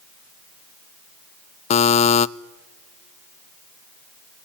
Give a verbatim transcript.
(no speech)